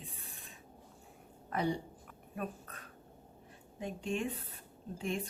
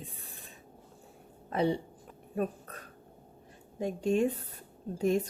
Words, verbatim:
I'll look like this. This